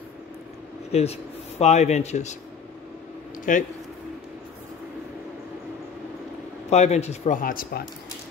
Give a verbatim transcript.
is five inches. Okay? Five inches for a hot spot.